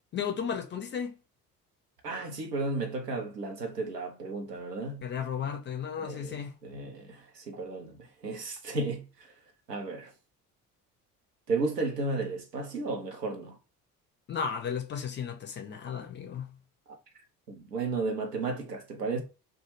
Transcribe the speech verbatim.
Digo, tú me respondiste. Ah, sí, perdón, me toca lanzarte la pregunta, ¿verdad? Quería robarte, no, sí, sí. Este, sí, perdóname. Este, a ver, ¿te gusta el tema del espacio o mejor no? No, del espacio sí no te sé nada, amigo. Bueno, de matemáticas, ¿te parece?